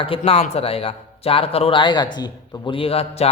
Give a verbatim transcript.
कितना आंसर आएगा, चार करोड़ आएगा जी। तो बोलिएगा चार